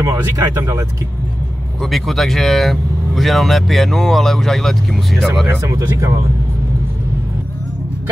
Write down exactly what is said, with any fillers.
Říkaj tam letky. Kubíku, takže už jenom ne pěnu, ale už aj letky musíš já dávat, jsem, jo? Já jsem mu to říkal, ale...